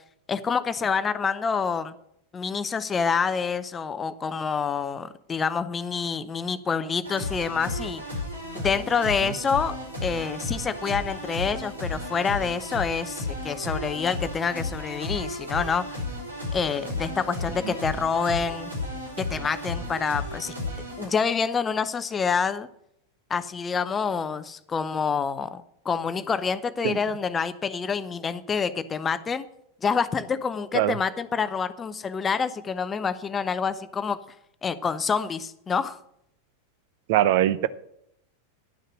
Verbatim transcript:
es como que se van armando mini sociedades o, o como, digamos, mini, mini pueblitos y demás. Y dentro de eso eh, sí se cuidan entre ellos, pero fuera de eso es que sobreviva el que tenga que sobrevivir y si no, no. Eh, de esta cuestión de que te roben, que te maten para, pues sí, ya viviendo en una sociedad así, digamos, como común y corriente, te diré, Sí, donde no hay peligro inminente de que te maten. Ya es bastante común que te claro. maten para robarte un celular, así que no me imagino en algo así como eh, con zombies, ¿no? Claro, ahí